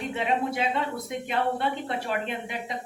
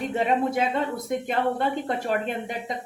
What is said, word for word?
गरम हो जाएगा और उससे क्या होगा कि कचौड़ी अंदर तक